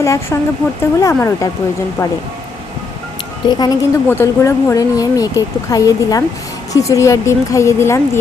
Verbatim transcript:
একসঙ্গে ভরতে হলে আমার ওটার প্রয়োজন পড়ে। তো এখানে কিন্তু বোতলগুলো ভরে নিয়ে মেয়েকে একটু খাইয়ে দিলাম, খিচুড়ি আর ডিম খাইয়ে দিলাম।